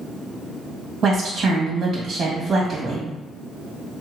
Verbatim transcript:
West turned and looked at the shed reflectively.